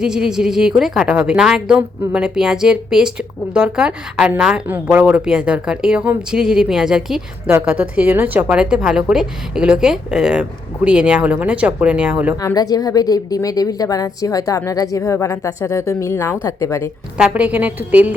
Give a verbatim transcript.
ঝিরিঝিরি ঝিরিঝিরি করে কাটা হবে, না একদম মানে পেঁয়াজের পেস্ট দরকার আর না বড় বড় পেঁয়াজ দরকার, এইরকম ঝিরিঝিরি পেঁয়াজ আর কি দরকার। তো সেই জন্য চপারেতে ভালো করে এগুলোকে ঘুরিয়ে নেওয়া হলো, মানে চপ করে নেওয়া হলো। আমরা যেভাবে ডিমের টেবিলটা বানাচ্ছি হয়তো আপনারা যেভাবে বানান তার সাথে হয়তো মিল নাও থাকতে পারে। তারপরে এখানে একটু তেল